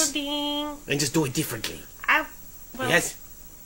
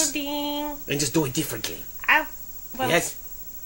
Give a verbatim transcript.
Ding. And just do it differently. I, well, yes.